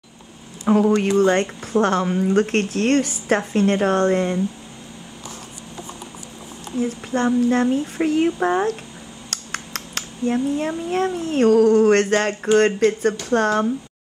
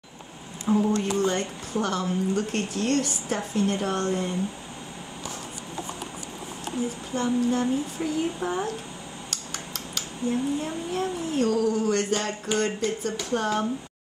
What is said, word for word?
Oh, you like plum. Look at you stuffing it all in. Is plum nummy for you, bug? Yummy, yummy, yummy. Oh, is that good? Bits of plum.